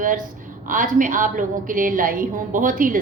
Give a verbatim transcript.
आज मैं आप लोगों के लिए लाई हूँ बहुत ही